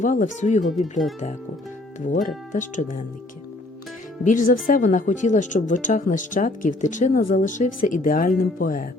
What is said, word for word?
всю його бібліотеку, твори та щоденники. Більш за все вона хотіла, щоб в очах нащадків Тичина залишився ідеальним поетом.